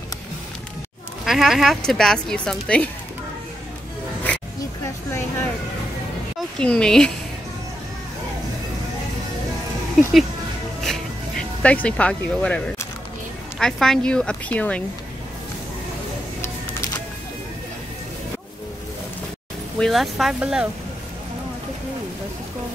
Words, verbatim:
I have, I have to ask you something. You crushed my heart. Poking me. It's actually Pocky, but whatever. I find you appealing. We left Five Below.